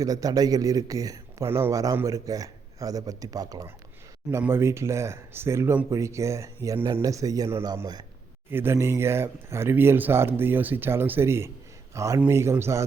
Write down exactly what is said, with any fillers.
சில தடைகள் இருக்குது, பணம் வராமல் இருக்க, அதை பற்றி பார்க்கலாம். நம்ம வீட்டில் செல்வம் கொழிக்க என்னென்ன செய்யணும் நாம், இதை நீங்கள் அறிவியல் சார்ந்து யோசித்தாலும் சரி, ஆன்மீகம் சார்ந்து